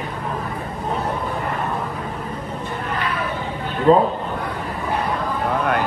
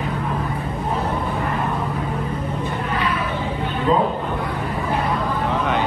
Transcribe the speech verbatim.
Đúng không? Đó này.